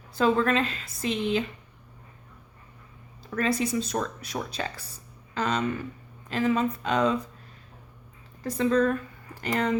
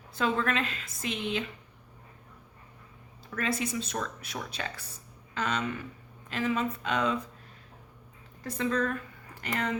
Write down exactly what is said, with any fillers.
So we're gonna see we're gonna see some short short checks um, in the month of December, and